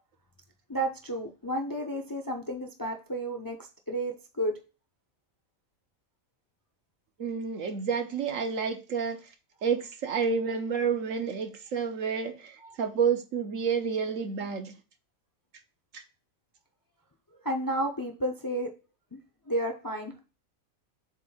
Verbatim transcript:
That's true. One day they say something is bad for you, next day it's good. Mm, exactly. I like uh, X. I remember when X uh, were supposed to be a really bad. And now people say they are fine.